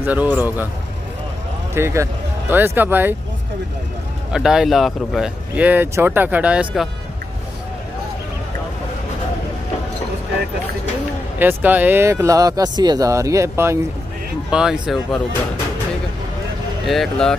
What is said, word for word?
ज़रूर होगा। ठीक है, तो इसका भाई ढाई लाख रुपए। ये छोटा खड़ा है इसका, इसका एक लाख अस्सी हज़ार। ये पाँच पाँच से ऊपर ऊपर है। ठीक है, एक लाख